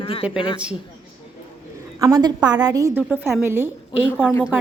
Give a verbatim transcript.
দিতে পেরেছি। আমাদের পাড়ারই দুটো ফ্যামিলি এই কর্মকাণ্ড